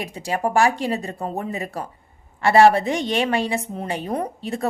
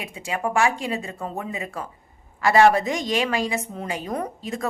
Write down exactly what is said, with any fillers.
எடுத்துட்டேன். அப்போ பாக்கி என்னது இருக்கும்? ஒன்று இருக்கும். அதாவது ஏ மைனஸ் மூணையும் இதுக்கு